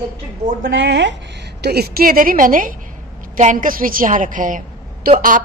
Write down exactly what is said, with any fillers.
Electric board बनाया है, तो इसके इधर ही मैंने फैन का स्विच यहाँ रखा है। तो आप